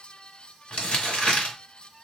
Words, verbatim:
(no speech)